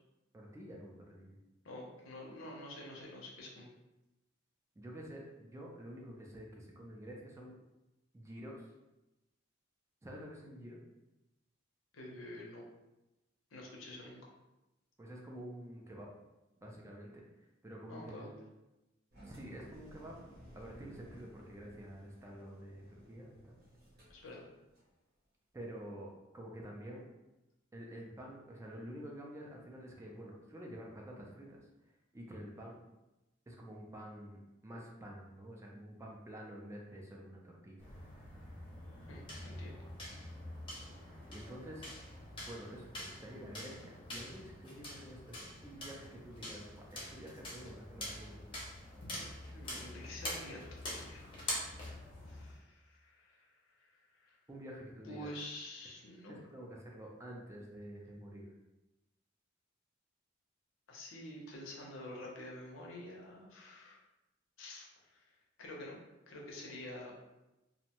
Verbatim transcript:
Tortilla con tortilla. No, no, no, no sé, no sé, no sé qué se come. Yo que sé, yo lo único que sé que se come en Grecia son gyros. ¿Sabes lo que es un gyro? Eh, no, no escuché eso nunca. Pues es como un kebab, básicamente. Pero como un Ah, kebab. vale. Sí, es como un kebab. A ver, tiene sentido porque Grecia está al lado de Turquía y tal. Es verdad. Pero como que también el, el pan, o sea, lo, lo único que cambia al final es que, bueno, suele llevar patatas fritas y que el pan es como un pan más pan, ¿no? O sea, como un pan plano en vez de ser una tortilla. Mm, entiendo. Y entonces, bueno, eso, te gustaría ir a Grecia. Y a mí, si tuvieras en este un viaje que tú digas, "Buah, este viaje tengo que hacerlo algún día". Mm, Grecia, Un viaje que tú digas, pues no. esto tengo que hacerlo antes de, de morir. Así pensando rápido de memoria, uf, creo que no. Creo que sería.